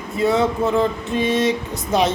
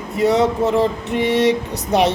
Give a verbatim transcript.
দ্বিতীয় কোরোটিক স্নায়ু